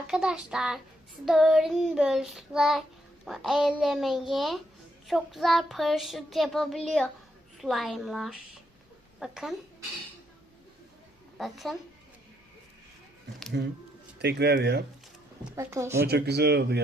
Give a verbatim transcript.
Arkadaşlar siz de öğrenin böyle slime ellemeyi. Çok güzel paraşüt yapabiliyor slime'lar. Bakın. Bakın. Tekrar yap. Bakın. Ama çok güzel oldu.